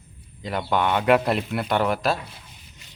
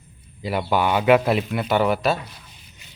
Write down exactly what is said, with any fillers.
ఇలా బాగా కలిపిన తర్వాత